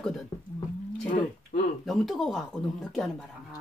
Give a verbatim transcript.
거든 쟤를 음, 음. 너무 뜨거워갖고 너무 늦게 하는 바람에.